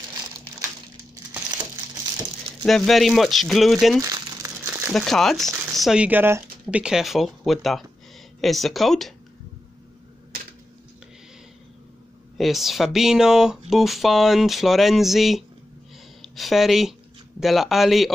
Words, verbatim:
They're very much glued in, the cards, so you gotta be careful with that. Here's the code. Here's Fabinho, Buffon, Florenzi, Ferri, Dele Alli,